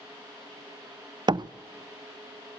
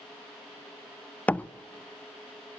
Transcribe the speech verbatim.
(no speech)